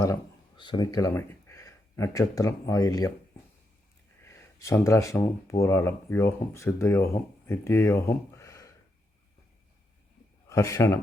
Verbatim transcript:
வாரம் சனிக்கிழமை, நட்சத்திரம் ஆயில்யம், சந்திராசிரமம் பூராடம், யோகம் சித்த யோகம், நித்திய யோகம், ஹர்ஷணம்.